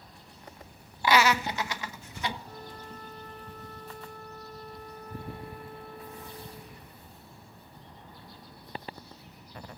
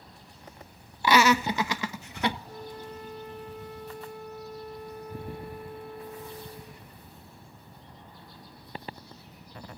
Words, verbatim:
(no speech)